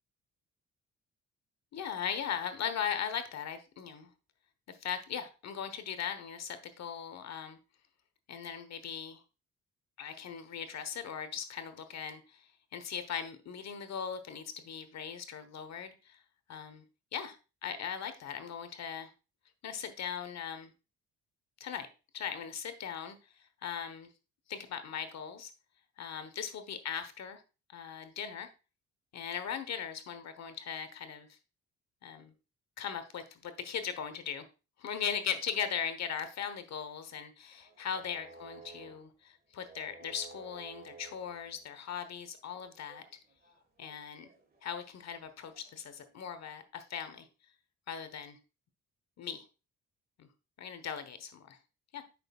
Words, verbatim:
Yeah, yeah, I I I like that. I you know, the fact yeah, I'm going to do that. I'm gonna set the goal, um, and then maybe I can readdress it, or just kind of look in and see if I'm meeting the goal, if it needs to be raised or lowered. Um, yeah, I, I like that. I'm going to I'm gonna sit down um, tonight. Tonight, I'm gonna sit down, um, think about my goals. Um, this will be after uh, dinner, and around dinner is when we're going to kind of um, come up with what the kids are going to do. We're going to get together and get our family goals and how they are going to put their their schooling, their chores, their hobbies, all of that, and how we can kind of approach this as a more of a, a family rather than me. Mm, We're going to delegate some more. Yeah.